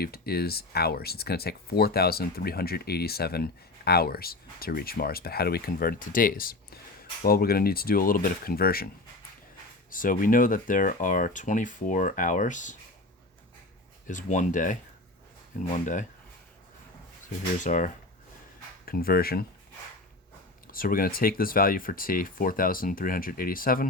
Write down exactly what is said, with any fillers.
is hours. It's going to take four thousand three hundred eighty-seven hours to reach Mars. But how do we convert it to days? Well, we're going to need to do a little bit of conversion. So we know that there are twenty-four hours is one day in one day. So here's our conversion. So we're going to take this value for t, four thousand three hundred eighty-seven,